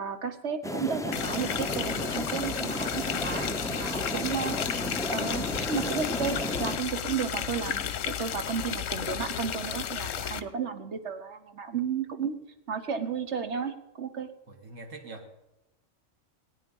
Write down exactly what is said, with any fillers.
uh, các sếp cũng rất là có những cái cố gắng trong công việc của mình và cũng uh, mà tôi làm công việc không được và tôi làm tôi vào công ty này cùng với bạn thân tôi nữa thì là hai đứa vẫn làm đến bây giờ, ngày nào cũng cũng nói chuyện vui chơi với nhau ấy, cũng ok. Ủa, nghe thích nhỉ.